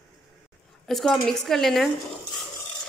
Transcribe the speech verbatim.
इसको आप मिक्स कर लेना है।